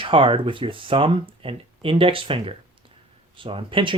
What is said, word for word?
hard with your thumb and index finger. So I'm pinching